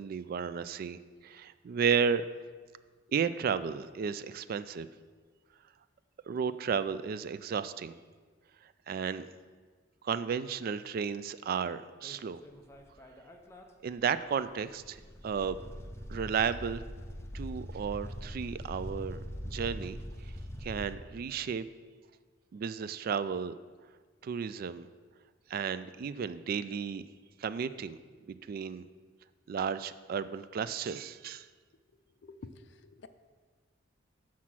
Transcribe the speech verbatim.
Varanasi, where air travel is expensive, road travel is exhausting, and conventional trains are slow. In that context, a reliable two or three hour journey can reshape business travel, tourism, and even daily commuting between large urban clusters.